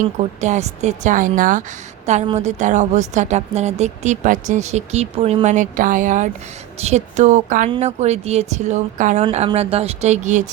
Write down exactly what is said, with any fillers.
করতে আসতে চায় না। তার মধ্যে তার অবস্থাটা আপনারা দেখতেই পাচ্ছেন, সে কি পরিমাণে টায়ার্ড। সে তো কান্না করে দিয়েছিল, কারণ আমরা দশটায় গিয়েছি।